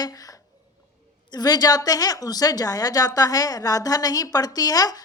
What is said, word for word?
वे जाते हैं उनसे जाया जाता है। राधा नहीं पढ़ती है